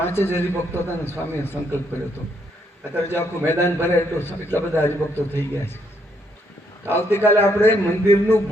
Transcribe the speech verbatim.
પાંચ જ હરિભક્તો હતા ને સ્વામીએ સંકલ્પ કર્યો હતો. અત્યારે જો આખું મેદાન ભરે તો એટલા બધા હરિભક્તો થઈ ગયા છે. તો આવતીકાલે આપણે મંદિરનું